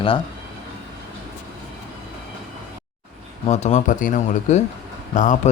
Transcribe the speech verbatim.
மொத்தமாக பார்த்தீங்கன்னா உங்களுக்கு நாற்பது